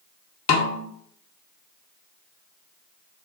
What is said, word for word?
(no speech)